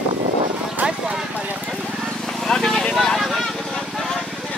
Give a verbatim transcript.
Ay, po, ano pala ito? Ah, binili na ako.